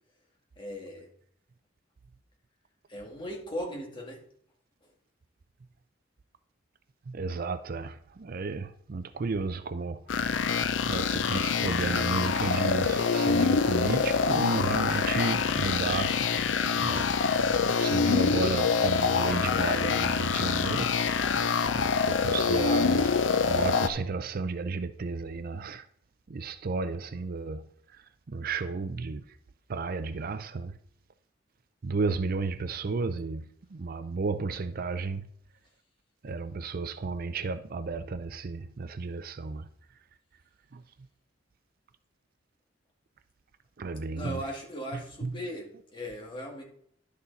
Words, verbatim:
é, é uma incógnita, né? Exato, é. É muito curioso como você tem esse poder muito de ser político e realmente mudar. Você viu agora com a lei de a maior concentração de L G B Ts aí na história, assim, do, no show de praia de graça, né? dois milhões de pessoas e uma boa porcentagem eram pessoas com a mente aberta nesse, nessa direção, né? É bem... Não, eu acho, eu acho super... É, realmente